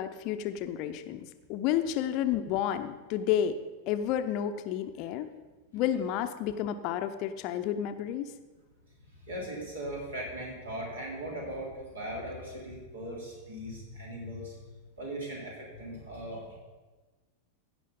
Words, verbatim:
future generations. Will children born today ever know clean air? Will mask become a part of their childhood memories? Yes, it's a frightening thought. And what about biodiversity, birds, bees, animals, pollution affect them? Uh,